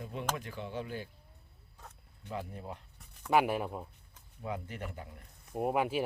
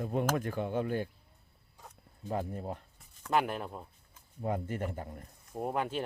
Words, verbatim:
เบิ่งมันจะขอกับเลขบ้านนี้บ่บ้านไหนล่ะพ่อบ้านที่ดังๆเลยโอ้บ้านที่